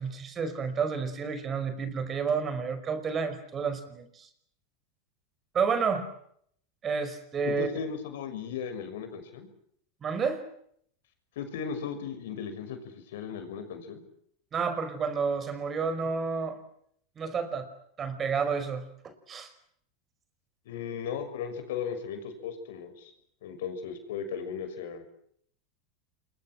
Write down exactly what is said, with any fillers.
sentirse desconectados del destino original de Pip, lo que ha llevado a una mayor cautela en futuros lanzamientos. Pero bueno, este... ¿Ustedes tienen usado I A en alguna canción? ¿Mande? ¿Ustedes tienen usado inteligencia artificial en alguna canción? No, porque cuando se murió no, no está tan, tan pegado eso. No, pero han sacado lanzamientos póstumos, entonces puede que alguna sea